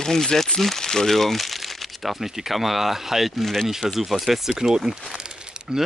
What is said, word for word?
setzen. Entschuldigung, ich darf nicht die Kamera halten, wenn ich versuche, was festzuknoten. Ne?